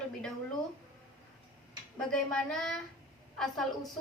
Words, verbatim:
Lebih dahulu, bagaimana asal-usul